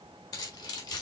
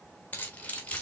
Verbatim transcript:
(no speech)